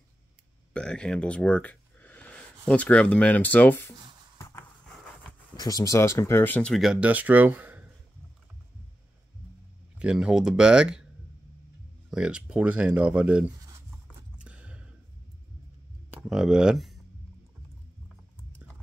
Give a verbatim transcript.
Bag handles work. Let's grab the man himself for some size comparisons. We got Destro. Again, hold the bag. I think I just pulled his hand off. I did. My bad.